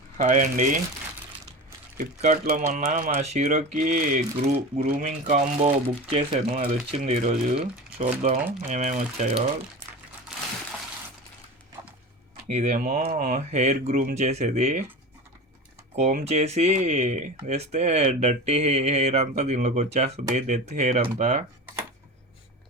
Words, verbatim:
Hi అండి, ఫ్లిప్కార్ట్లో మొన్న మా షీరోకి గ్రూ గ్రూమింగ్ కాంబో బుక్ చేశాను. అది వచ్చింది ఈరోజు. చూద్దాం ఏమేమి వచ్చాయో. ఇదేమో హెయిర్ గ్రూమ్ చేసేది. కోమ్ చేసి వేస్తే డర్టీ హెయిర్ అంతా దీనిలోకి వచ్చేస్తుంది, డెత్ హెయిర్ అంతా.